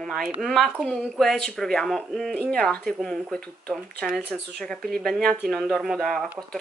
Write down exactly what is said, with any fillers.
mai, ma comunque ci proviamo. Ignorate comunque tutto, cioè nel senso, cioè capelli bagnati non dormo da quattro